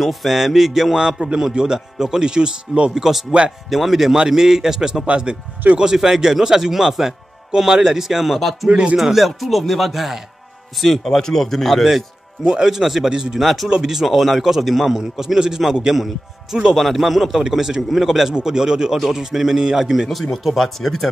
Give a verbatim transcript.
no fan, me get one problem or the other. They'll come to choose love because why they want me to marry me, express not pass them. So you cause if I get no such a woman fan, come marry like this kind of man. About true love, true love, true love never die. See about true love, they I beg. More everything I say about this video. Now true love be this one or now because of the man money. Because me know say this man go get money. True love and the man, we not talk about the comment section. Me not go be like we call the other other many many arguments. No, so you must talk bad thing every time.